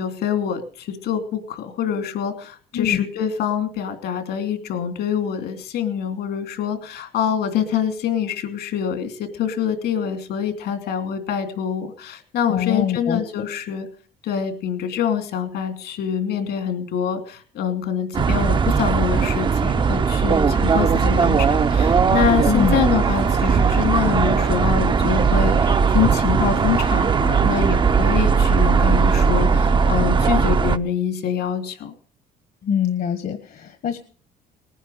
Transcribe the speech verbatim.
就非我去做不可，或者说这是嗯。对方表达的一种对于我的信任，或者说，呃，我在他的心里是不是有一些特殊的地位，所以他才会拜托我。那我之前哦，真的就了解。是对，秉着这种想法去面对很多，嗯，可能即便我不想做的事情，会去哦，然后呢，强迫自己现在我完成。那现哦。在的话，其实真的你也说到了，就会分情况分场合，那也可以去跟他说，呃，拒绝别人的一些要求。嗯，了解。那就